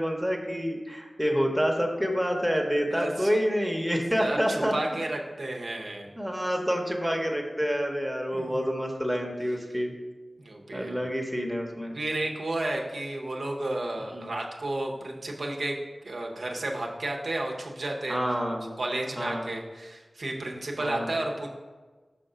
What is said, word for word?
बोलता है कि ये होता सबके पास है, देता बस कोई नहीं है। सब छुपा के रखते हैं। हाँ, सब छिपा के रखते हैं। अरे यार वो बहुत मस्त लाइन थी उसकी। जो भी है। अलग ही सीन है उसमें। फिर एक वो है कि वो लोग अ, हम्म, रात को प्रिंसिपल के अ, घर से भाग के आते हैं और छुप जाते हैं हाँ कॉलेज में आके। हाँ फिर प्रिंसिपल आता है हाँ और